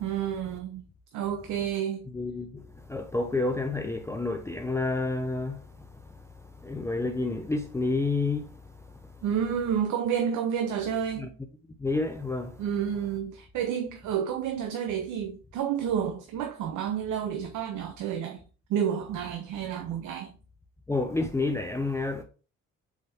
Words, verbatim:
Ừm, ok. Thì ở Tokyo thì em thấy có nổi tiếng là gọi là gì nhỉ? Disney. Ừm, công viên công viên trò chơi. Disney đấy, vâng. Ừm, vậy thì ở công viên trò chơi đấy thì thông thường sẽ mất khoảng bao nhiêu lâu để cho các bạn nhỏ chơi ở đấy? Nửa ngày hay là một ngày? Ồ, Disney đấy em nghe